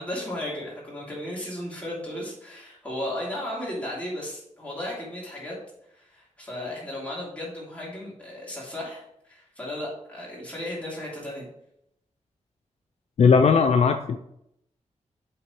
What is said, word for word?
عندهاش مهاجم. احنا كنا مكملين السيزون بفيران توريس. هو اي نعم عمل اللي عليه، بس هو ضيع كمية حاجات. فاحنا لو معانا بجد مهاجم آه، سفاح، فلا لا آه، الفريق هيدا في حتة تانية. للامانه انا معاك في